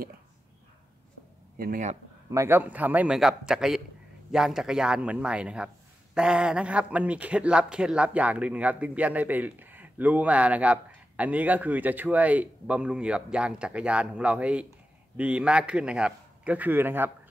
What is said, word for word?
เห็นไหมครับมันก็ทำให้เหมือนกับจักรยานจักรยานเหมือนใหม่นะครับแต่นะครับมันมีเคล็ดลับเคล็ดลับอย่างหนึ่งนะครับที่พี่อันได้ไปรู้มานะครับอันนี้ก็คือจะช่วยบำรุงเกี่ยวกับยางจักรยานของเราให้ดีมากขึ้นนะครับก็คือนะครับ